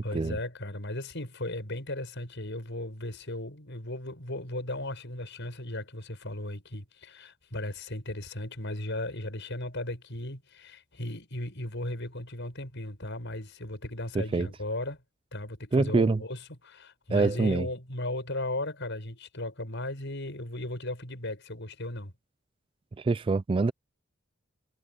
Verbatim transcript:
Pois Porque, é, cara, mas assim, foi, é bem interessante aí. Eu vou ver se eu, eu vou, vou, vou dar uma segunda chance, já que você falou aí que parece ser interessante, mas eu já, eu já deixei anotado aqui e, e, e vou rever quando tiver um tempinho, tá? Mas eu vou ter que dar uma saidinha perfeito. agora, tá? Vou ter que fazer o Tranquilo. almoço, É mas isso em mesmo. um- uma outra hora, cara, a gente troca mais e eu vou, eu vou te dar o feedback se eu gostei ou não. Fechou. Manda